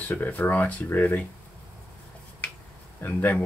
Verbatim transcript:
Just a bit of variety really. And then we'll